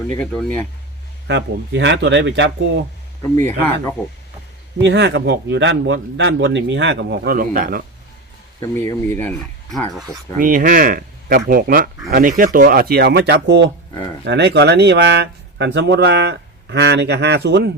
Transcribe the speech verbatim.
ตัวนี้ก็ตัวเนี้ยครับผมที่หาตัวใดไปจับคู่ก็มีห้ากับหกมีห้ากับหกอยู่ด้านบนด้านบนนี่มีห้ากับหกแล้วหลวงตาเนาะจะมีก็มีนั่นห้ากับหกมีห้ากับหกเนาะอันนี้คือตัวเอาที่เอามาจับคู่ในกรณีว่าขันสมมติว่าห้านี่ก็ห้าศูนย์